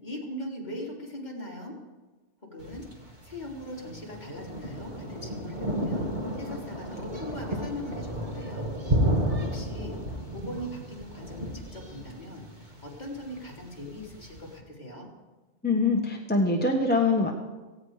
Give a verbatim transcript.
이 공룡이 왜 이렇게 생겼나요? 혹은 체형으로 전시가 달라졌나요? 같은 질문을 해보면 해설사가 더 풍부하게 설명을 해줄 건데요. 혹시 모본이 바뀌는 과정을 직접 본다면 어떤 점이 가장 재미있으실 것 같으세요? 음, 난 예전이랑